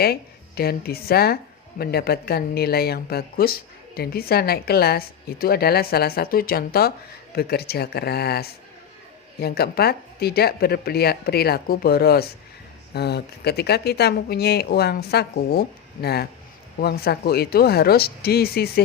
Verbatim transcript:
dan bisa mendapatkan nilai yang bagus dan bisa naik kelas. Itu adalah salah satu contoh bekerja keras. Yang keempat, tidak berperilaku boros. Ketika kita mempunyai uang saku, nah uang saku itu harus disisihkan